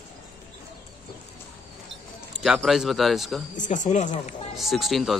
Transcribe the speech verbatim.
क्या प्राइस बता रहे हैं इसका? इसका सोलह हजार बता रहे हैं। Sixteen thousand.